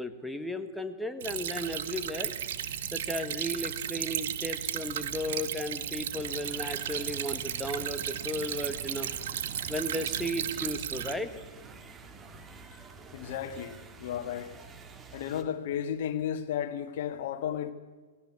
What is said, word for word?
premium content, and then everywhere such as reel explaining tips from the book, and people will naturally want to download the full version of when they see it's useful, right? Exactly, you are right. And you know the crazy thing is that you can automate